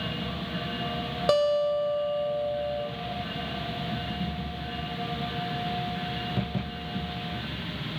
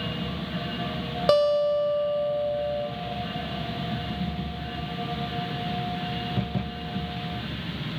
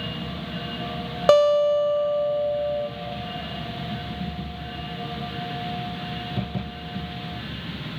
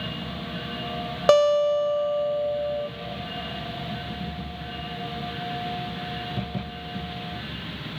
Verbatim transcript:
(no speech)